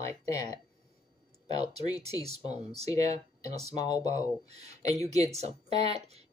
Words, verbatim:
like that. About three teaspoons. See that? In a small bowl. And you get some fat.